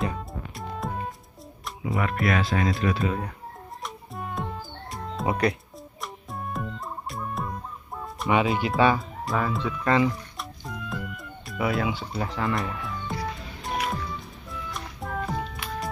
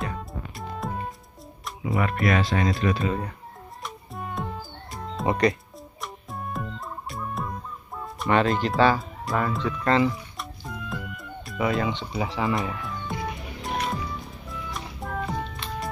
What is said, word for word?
ya. Luar biasa ini telur-telurnya. Oke, mari kita lanjutkan ke yang sebelah sana ya.